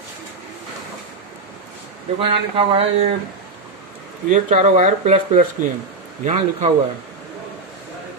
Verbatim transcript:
देखो यहाँ लिखा हुआ है ये ये चारों वायर प्लस प्लस की हैं, यहाँ लिखा हुआ है।